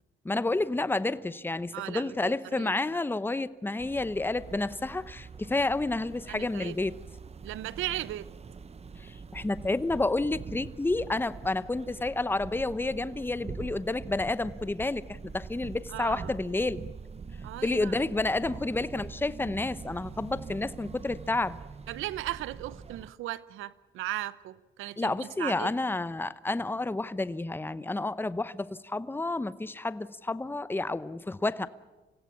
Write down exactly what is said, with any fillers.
ما أنا باقول لِك لأ ما قدرتش، يعني س آه، لأ ما فضلت فيش ألِف طريقة. معاها لغاية ما هي اللي قالت بنفسها كفاية أوي أنا هالبس يعني حاجة من تعبِت، البيت. لمّا تعبِت. إحنا تعبنا باقول لِك رجلي أنا أنا كنت سايقة العربية وهي جنبي هي اللي بتقول لي: "قدامِك بني آدم خدي بالِك إحنا داخلين البيت الساعة واحدة آه. بالليل." تقول لي: "قدامِك أيوه. بني آدم خدي بالِك أنا مش شايفة الناس، أنا هاخبّط في الناس من كتر التعب." طب ليه ما أخدت أخت من أخواتها معاكم، كانت لأ يمكن بُصّي، هي أنا ساعدتكم؟ أنا أقرب واحدة ليها، يعني أنا أقرب واحدة في صحابها ما فيش حد في صحابها يع وفي إخواتها.